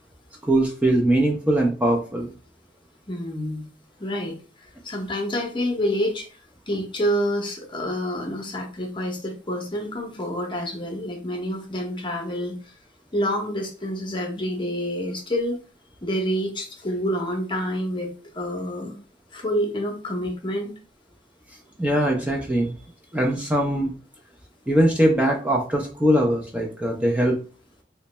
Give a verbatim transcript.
Schools feel meaningful and powerful. Hmm. Right. Sometimes I feel village teachers uh, you know, sacrifice their personal comfort as well. Like many of them travel long distances every day. Still, they reach school on time with uh, full you know commitment. Yeah, exactly. And some even stay back after school hours, like uh, they help